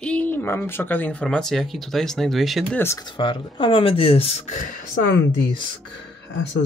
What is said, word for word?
I mamy przy okazji informację, jaki tutaj znajduje się dysk twardy. A mamy dysk, SanDisk, S S